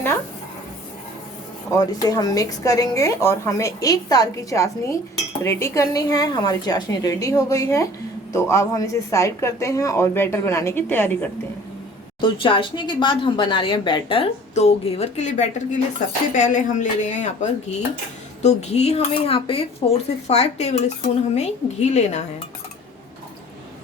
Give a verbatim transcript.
ना, और इसे हम मिक्स करेंगे और हमें एक तार की चाशनी रेडी करनी है। हमारी चाशनी रेडी हो गई है, तो अब हम इसे साइड करते हैं और बैटर बनाने की तैयारी करते हैं। तो चाशनी के बाद हम बना रहे हैं बैटर। तो घेवर के लिए, बैटर के लिए सबसे पहले हम ले रहे हैं यहाँ पर घी। तो घी हमें यहाँ पे फोर से फाइव टेबल स्पून हमें घी लेना है।